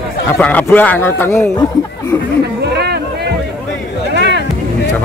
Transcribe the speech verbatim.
Abang-abang tengu.